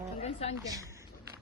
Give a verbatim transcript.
Hanggang saan ka?